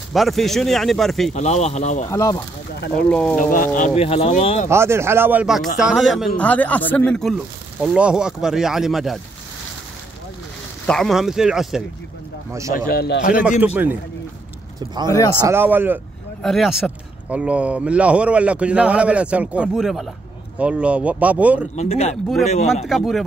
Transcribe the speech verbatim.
برفي شنو يعني برفي؟ حلاوه حلاوه حلاوه الله. عربي حلاوه. هذه الحلاوه الباكستانيه من هذه احسن من كله. الله اكبر يا علي مدد. طعمها مثل العسل ما شاء الله. شنو مكتوب مني؟ سبحان الله. الرياست. حلاوه الرياست. الله من لاهور ولا كجنة ولا سلكون؟ بوري ولا. الله بابور؟ منطقه بوري منطقه بوري.